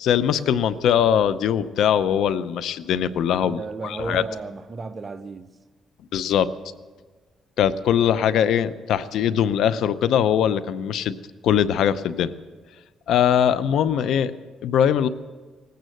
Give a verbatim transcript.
زي اللي ماسك المنطقة دي وبتاع، وهو اللي ماشي الدنيا كلها اللي وكل الحاجات. هو محمود عبد العزيز. بالظبط. كانت كل حاجة ايه تحت ايده من الاخر وكده، هو اللي كان بيمشي كل دي حاجة في الدنيا. آه المهم ايه ابراهيم